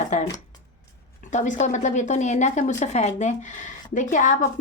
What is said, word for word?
जाता है। तो अब इसका मतलब ये तो नहीं है ना कि मुझसे फेंक दें। देखिए आप अपने